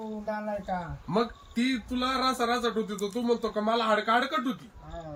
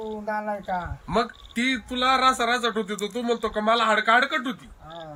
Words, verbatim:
आलाय का? मग ती तुला रासा रासट होती तर तू म्हणतो का मला हाडकाडकट होती.